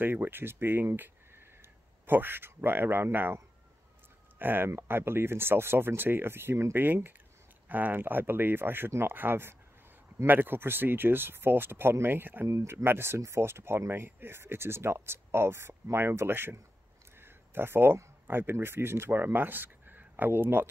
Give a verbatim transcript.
policy which is being pushed right around now. Um, I believe in self-sovereignty of the human being, and I believe I should not have medical procedures forced upon me and medicine forced upon me if it is not of my own volition. Therefore, I've been refusing to wear a mask. I will not